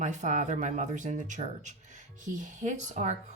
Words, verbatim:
My father, my mother's in the church. He hits our